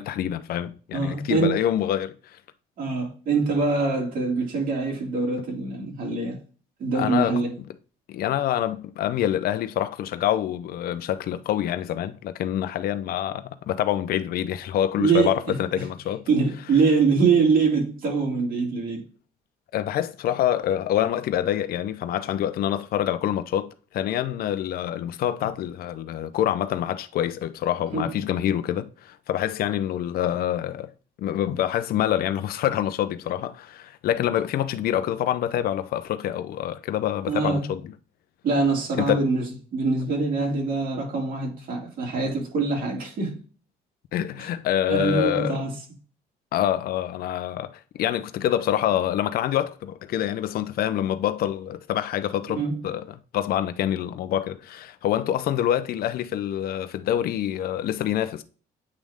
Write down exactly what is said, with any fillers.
تحديدا، فاهم يعني، اه كتير انت بلاقيهم بغير. اه انت بقى انت بتشجع ايه في الدوريات المحلية، في الدوري انا المحلي؟ كنت يعني انا انا اميل للاهلي بصراحه، كنت بشجعه بشكل قوي يعني زمان، لكن حاليا ما بتابعه من بعيد لبعيد يعني اللي هو كل شويه ليه؟ بعرف بس نتائج الماتشات. ليه ليه ليه ليه بتتابعه من بعيد لبعيد؟ بحس بصراحه اولا وقتي بقى ضيق يعني، فما عادش عندي وقت ان انا اتفرج على كل الماتشات. ثانيا ال- المستوى بتاع ال- الكوره عامه ما عادش كويس قوي بصراحه، وما فيش جماهير وكده. فبحس يعني انه ال- م- بحس بملل يعني لما بتفرج على الماتشات دي بصراحه. لكن لما يبقى في ماتش كبير او كده طبعا بتابع، لو في افريقيا او كده ب- بتابع اه الماتشات دي. لا انا الصراحة انت بالنسبة بالنسبة لي الاهلي ده رقم واحد في في حياتي في كل حاجة. انا اه متعصب. اه آه، انا يعني كنت كده بصراحه لما كان عندي وقت كنت ببقى كده يعني، بس هو انت فاهم لما تبطل تتابع حاجه فتره مم. بت- غصب عنك يعني الموضوع كده. هو انتوا اصلا دلوقتي الاهلي في ال- في الدوري آه، لسه بينافس؟